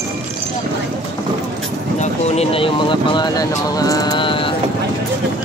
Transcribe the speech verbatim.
Nakunin na yung mga pangalan ng mga